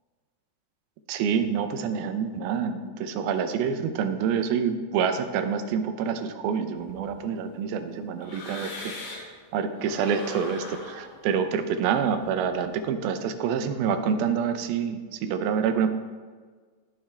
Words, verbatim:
Sí, no, pues Alejandro, nada, pues ojalá siga disfrutando de eso y pueda sacar más tiempo para sus hobbies. Yo me voy a poner a organizar mi semana ahorita a ver qué, a ver qué sale de todo esto. Pero, pero pues nada, para adelante con todas estas cosas y me va contando a ver si, si logra ver alguna